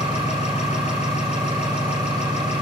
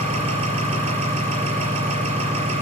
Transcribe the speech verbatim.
(no speech)